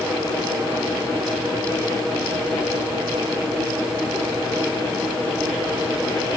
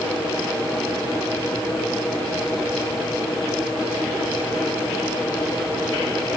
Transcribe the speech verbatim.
(no speech)